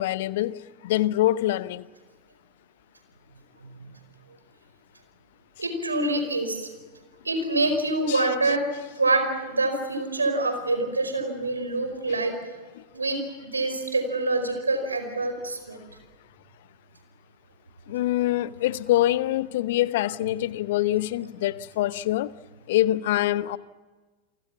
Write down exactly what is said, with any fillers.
valuable than rote learning. It truly is. It makes you wonder what the future of education will look like with this technological advancement. Mm, it's going to be a fascinating evolution, that's for sure. Im- I am